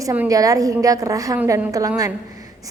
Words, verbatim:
bisa menjalar hingga ke rahang dan ke lengan.